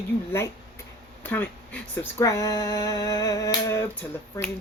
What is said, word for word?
You like, comment, subscribe, tell a friend.